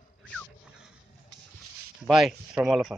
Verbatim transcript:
Bye from all of us.